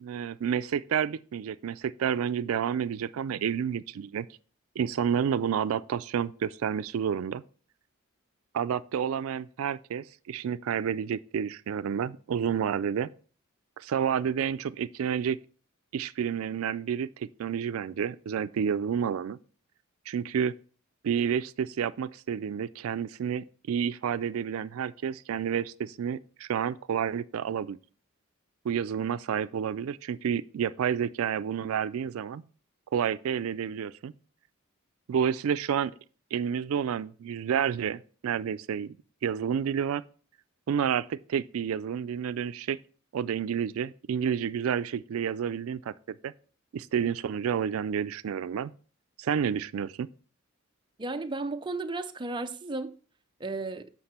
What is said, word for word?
Eee, meslekler bitmeyecek. Meslekler bence devam edecek ama evrim geçirecek. İnsanların da buna adaptasyon göstermesi zorunda. Adapte olamayan herkes işini kaybedecek diye düşünüyorum ben uzun vadede. Kısa vadede en çok etkilenecek iş birimlerinden biri teknoloji bence. Özellikle yazılım alanı. Çünkü bir web sitesi yapmak istediğinde kendisini iyi ifade edebilen herkes kendi web sitesini şu an kolaylıkla alabilir. Bu yazılıma sahip olabilir. Çünkü yapay zekaya bunu verdiğin zaman kolaylıkla elde edebiliyorsun. Dolayısıyla şu an elimizde olan yüzlerce neredeyse yazılım dili var. Bunlar artık tek bir yazılım diline dönüşecek. O da İngilizce. İngilizce güzel bir şekilde yazabildiğin takdirde istediğin sonucu alacaksın diye düşünüyorum ben. Sen ne düşünüyorsun? Yani ben bu konuda biraz kararsızım.